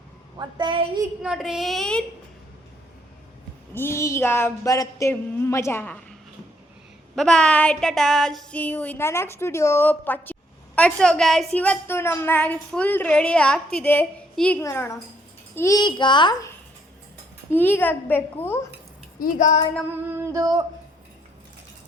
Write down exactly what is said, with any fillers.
ಮತ್ತೆ ಈಗ ನೋಡ್ರಿ ಈಗ ಬರುತ್ತೆ ಮಜಾ. ಬಾಯ್ Tata, C you in the next video. Pachchi ಅಟ್ಸೋ guys, ಇವತ್ತು ನಮ್ಮ ಮ್ಯಾಗಿ ಫುಲ್ ರೆಡಿ ಆಗ್ತಿದೆ. ಈಗ ನೋಡೋಣ, ಈಗ ಈಗ ಆಗಬೇಕು. ಈಗ ನಮ್ಮದು